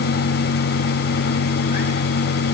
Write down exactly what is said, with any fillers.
(no speech)